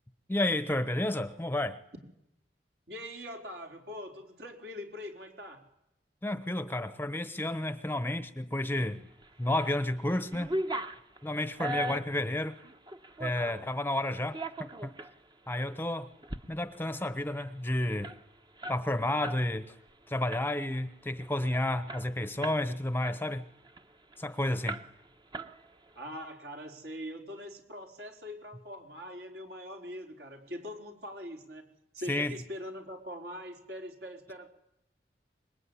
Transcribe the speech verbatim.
E aí, Heitor, beleza? Como vai? E aí, Otávio? Pô, tudo tranquilo e por aí, como é que tá? Tranquilo, cara. Formei esse ano, né? Finalmente, depois de nove anos de curso, né? Finalmente formei agora em fevereiro. É, tava na hora já. Aí eu tô me adaptando a essa vida, né? De estar formado e trabalhar e ter que cozinhar as refeições e tudo mais, sabe? Essa coisa assim. Ah, cara, sei, eu tô nesse processo aí pra formar e é meu maior medo, cara, porque todo mundo fala isso, né? Você fica Sim, esperando pra formar, espera, espera, espera.